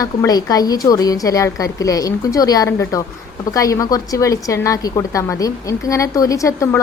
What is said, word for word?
ആക്കുമ്പോഴേ കൈ ചൊറിയും ചില ആൾക്കാർക്കില്ലേ, എനിക്കും ചൊറിയാറുണ്ട് കേട്ടോ. അപ്പോൾ കയ്യുമ്മ കുറച്ച് വെളിച്ചെണ്ണ ആക്കി കൊടുത്താൽ മതി. എനിക്കിങ്ങനെ തൊലി ചെത്തുമ്പോൾ